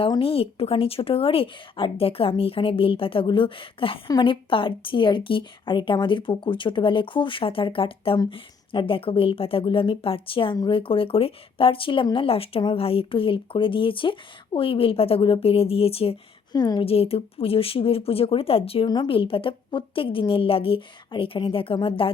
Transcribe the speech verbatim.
তাও নেই একটুখানি ছোটো ঘরে। আর দেখো আমি এখানে বেলপাতাগুলো মানে পারছি আর কি। আর এটা আমাদের পুকুর, ছোটোবেলায় খুব সাঁতার কাটতাম। আর দেখো বেলপাতাগুলো আমি পারছি আঙুলে করে করে, পারছিলাম না, লাস্টে আমার ভাই একটু হেল্প করে দিয়েছে, ওই বেলপাতাগুলো পেরে দিয়েছে। হুম যেহেতু পুজো, শিবের পুজো করি তার জন্য বেলপাতা প্রত্যেক দিনের লাগে। আর এখানে দেখো আমার দাদু